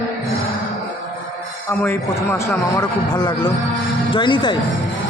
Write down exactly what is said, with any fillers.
আমি এই প্রথমে আসলাম, আমারও খুব ভালো লাগলো। জয় নিতাই।